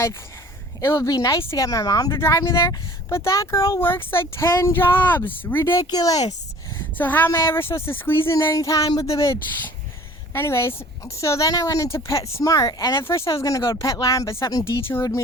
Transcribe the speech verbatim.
It would be nice to get my mom to drive me there, but that girl works like ten jobs. Ridiculous. So how am I ever supposed to squeeze in any time with the bitch? Anyways, so then I went into PetSmart, and at first I was going to go to Petland, but something detoured me